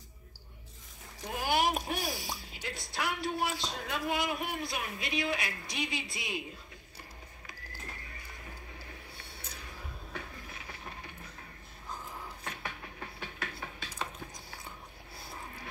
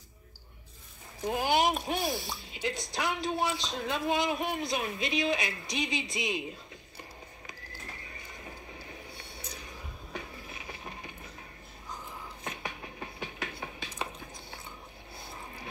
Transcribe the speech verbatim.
All home. It's time to watch Love While Holmes on video and D V D.